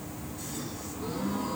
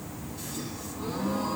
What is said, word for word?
(no speech)